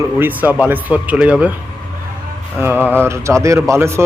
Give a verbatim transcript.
উড়িষ্যা বালেশ্বর চলে যাবে। আর যাদের বালেশ্বর